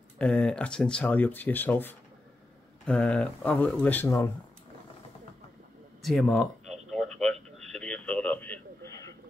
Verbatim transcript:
uh, that's entirely up to yourself. Uh, have a little listen on D M R. Northwest of the city of Philadelphia.